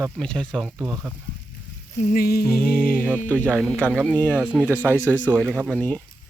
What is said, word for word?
ครับไม่ใช่สองตัวครับนี่นี่ครับตัวใหญ่เหมือนกันครับเนี่ยมีแต่ไซส์สวยๆเลยครับวันนี้